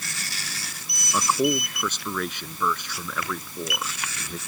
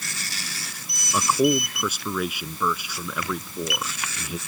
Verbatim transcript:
A cold perspiration burst from every pore, and his